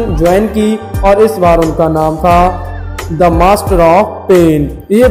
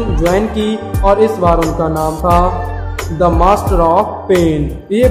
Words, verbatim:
Join की और इस बार उनका नाम था द मास्टर ऑफ पेन। ये